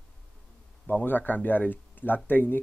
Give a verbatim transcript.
Vamos a cambiar el, la técnica.